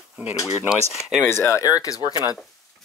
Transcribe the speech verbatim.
I made a weird noise. Anyways, uh, Eric is working on